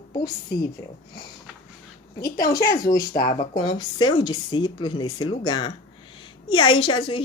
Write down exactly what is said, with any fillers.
possível. Então, Jesus estava com os seus discípulos nesse lugar. E aí, Jesus